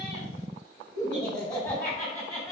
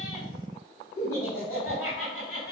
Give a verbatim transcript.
(no speech)